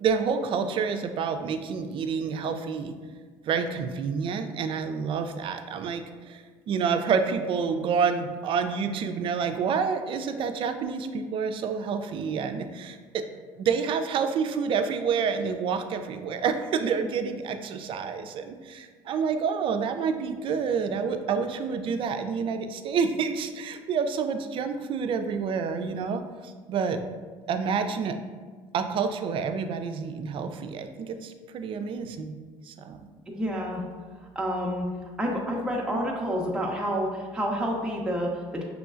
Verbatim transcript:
Their whole culture is about making eating healthy very convenient, and I love that. I'm like, you know, I've heard people go on on YouTube and they're like, why is it that Japanese people are so healthy? And it, they have healthy food everywhere and they walk everywhere and they're getting exercise. And I'm like, oh, that might be good. I would- I wish we would do that in the United States. We have so much junk food everywhere, you know? But imagine a a culture where everybody's eating healthy. I think it's pretty amazing. So, Yeah. Um, I've, I've read articles about how, how healthy the, the